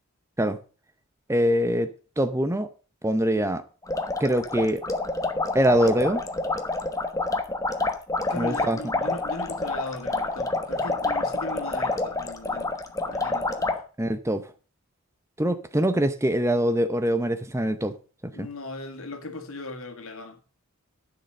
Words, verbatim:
Claro. Eh, top uno pondría, creo que era Doreo. No es Yo, fácil. yo no, yo no he puesto el helado de mi top, pero es que no, sí creo que lo daría en el top. ¿Tú no, tú no crees que el helado de Oreo merece estar en el top, Sergio? No, el- lo que he puesto yo creo que le gana.